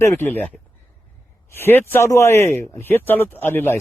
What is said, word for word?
विकलेले आहेत. हेच चालू आहे आणि हेच चालत आलेलं आहे.